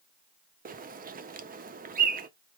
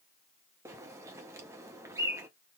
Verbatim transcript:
(no speech)